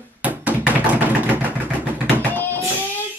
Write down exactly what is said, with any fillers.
(no speech)